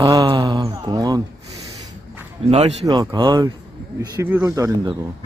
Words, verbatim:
아, 공원 날씨가 가을 십일월 달인데도